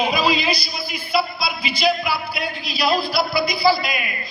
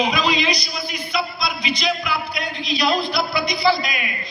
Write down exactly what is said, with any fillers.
प्रभु यीशु मसीह सब पर विजय प्राप्त करें, क्योंकि यह उसका प्रतिफल है।